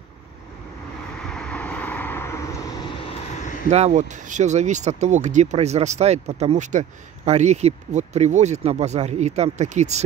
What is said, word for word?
Да, вот все зависит от того, где произрастает, потому что орехи вот привозят на базаре, и там такие цены.